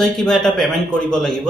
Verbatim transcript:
কিবা এটা পেমেন্ট কৰিব লাগিব